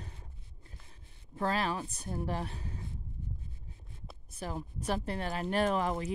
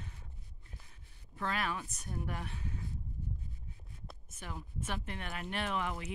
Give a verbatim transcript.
per ounce, and uh, so something that I know I will use.